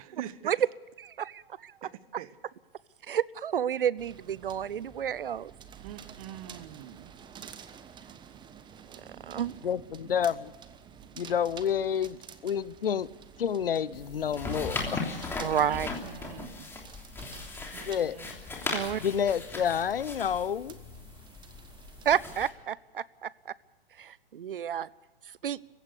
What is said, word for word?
We didn't need to be going anywhere else. Uh, Just the devil. You know, we ain't, we ain't teen, teenagers no more. Right. Yeah. So Jeanette said, I ain't old. Yeah. Speak